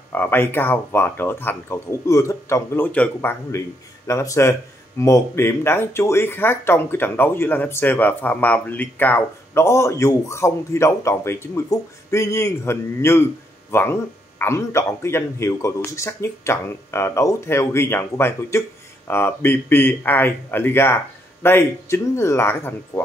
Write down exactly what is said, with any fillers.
à, bay cao và trở thành cầu thủ ưa thích trong cái lối chơi của ban huấn luyện Lan ép xê. Một điểm đáng chú ý khác trong cái trận đấu giữa Lan ép xê và Famalicão đó, dù không thi đấu trọn vẹn chín mươi phút, tuy nhiên hình như vẫn ẵm trọn cái danh hiệu cầu thủ xuất sắc nhất trận à, đấu theo ghi nhận của ban tổ chức à, bê pê i Liga. Đây chính là cái thành quả